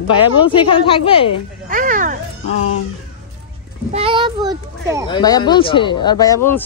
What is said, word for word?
ভাইয়া বলছে এখানে থাকবে, ভাইয়া বলছে আর ভাইয়া বলছে